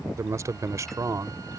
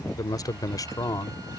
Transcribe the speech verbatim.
It must have been a strong.